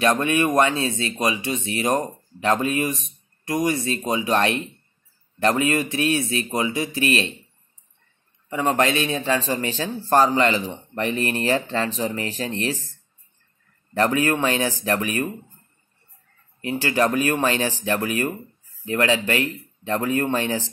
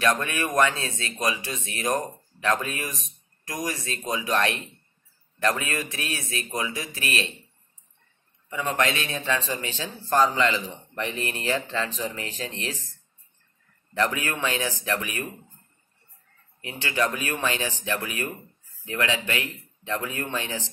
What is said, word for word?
W one is equal to zero, W two is equal to I, W three is equal to three I. இப்போ நம்ம bilinear transformation formula எழுதுவோம். Bilinear transformation is W minus W into W minus W divided by W minus